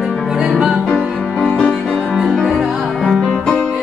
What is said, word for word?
Por el mar.